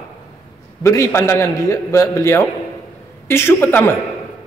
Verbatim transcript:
beri pandangan dia, beliau. Isu pertama,